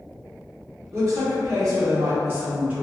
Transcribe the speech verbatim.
Looks like a place where there might be someone to